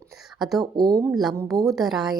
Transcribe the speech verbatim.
ಅಥವಾ ಓಂ ಲಂಬೋದರಾಯ